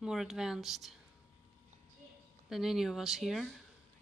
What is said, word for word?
more advanced than any of us here.